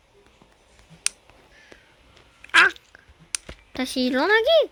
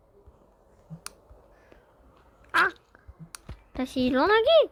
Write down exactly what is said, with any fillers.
아! 다시 일어나기!